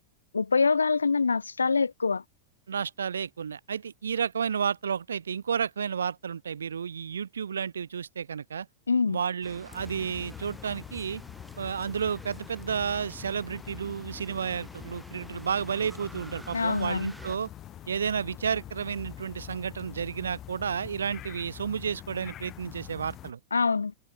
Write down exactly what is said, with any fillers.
ఉపయోగాల కన్నా నష్టాలే ఎక్కువ. నష్టాలే ఎక్కువున్నాయి. అయితే ఈ రకమైన వార్తలొకటైతే, ఇంకో రకమైన వార్తలుంటాయి. మీరు ఈ యూట్యూబ్ లాంటివి చూస్తే కనక, హ్మ్. వాళ్ళు అది చూడటానికి ఆహ్, అందులో పెద్ద పెద్ద సెలబ్రిటీలు, సినిమా యాక్టర్లు, క్రికెటర్లు బాగా బలైపోతూ ఉంటారు. పాపం అవునవును. వాళ్ళింట్లో ఏదైనా విచారకరమైనటువంటి సంఘటన జరిగినా కూడా, ఇలాంటివి సొమ్ము చేసుకోవడానికి ప్రయత్నం చేసే వార్తలు. అవును.